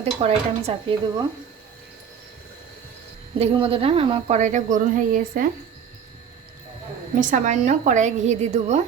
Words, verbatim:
কড়াইটা আমি চাপিয়ে দেব। দেখুন বন্ধুরা আমার কড়াইটা গরম হয়ে গেছে। আমি সামান্য কড়াইয়ে ঘি দিয়ে দেবো।